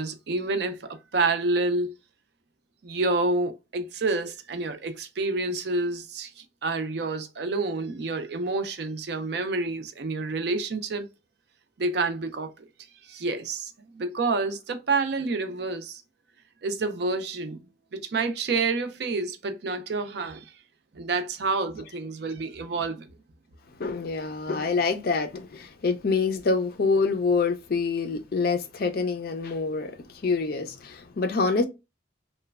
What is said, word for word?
Even if a parallel you exist and your experiences are yours alone, your emotions, your memories, and your relationship, they can't be copied. Yes, because the parallel universe is the version which might share your face but not your heart. And that's how the things will be evolving. Yeah, I like that. It makes the whole world feel less threatening and more curious. But honestly,